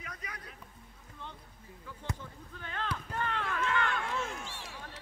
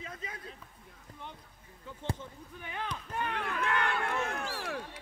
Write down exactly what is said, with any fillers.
杨将军，都破手，吴志伟啊！